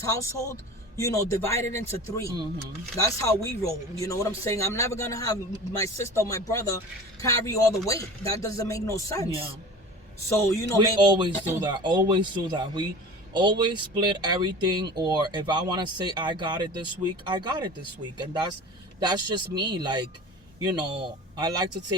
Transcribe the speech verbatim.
household, you know, divided into three. Mm-hmm. That's how we roll. You know what I'm saying? I'm never going to have my sister or my brother carry all the weight. That doesn't make no sense. Yeah. So, you know, we maybe, always do that. Always do that. We always split everything. Or if I want to say I got it this week, I got it this week. And that's that's just me. Like, you know, I like to take